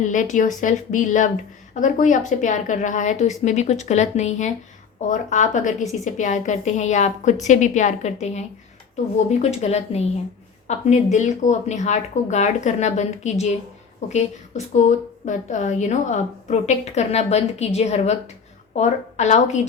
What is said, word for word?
Let your self be loved. अगर कोई आपसे प्यार कर रहा है तो इसमें भी कुछ गलत नहीं है, और आप अगर किसी से प्यार करते हैं या आप खुद से भी प्यार करते हैं तो वो भी कुछ गलत नहीं है। अपने दिल को, अपने हार्ट को गार्ड करना बंद कीजिए, ओके, उसको यू नो प्रोटेक्ट करना बंद कीजिए हर वक्त, और अलाउ कीजिए